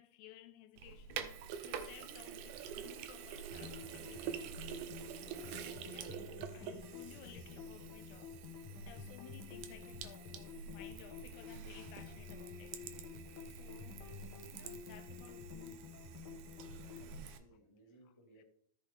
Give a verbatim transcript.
fear and hesitation to step down I told you a little about my job. There are so many things I can talk about my job because I'm really passionate about it. So that's about